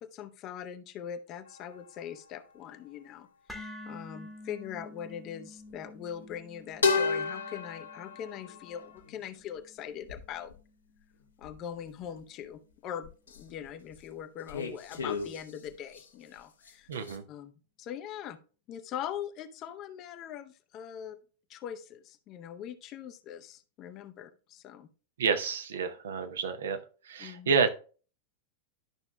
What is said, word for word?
put some thought into it. That's, I would say, step one, you know. Um, figure out what it is that will bring you that joy. How can I, how can I feel, what can I feel excited about uh, going home to, or, you know, even if you work remote, about the end of the day, you know. Mm-hmm. Um, so yeah, it's all, it's all a matter of uh, choices. You know, we choose this, remember, so. Yes, yeah, one hundred percent, yeah. Mm-hmm. Yeah.